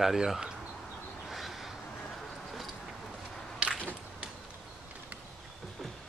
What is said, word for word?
Patio.